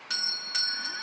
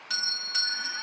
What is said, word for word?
(no speech)